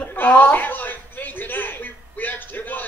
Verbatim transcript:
Oh. Like me today. We, we, we actually